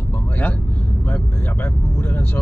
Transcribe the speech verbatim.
Maar, ja? Mijn, ja, mijn moeder en zo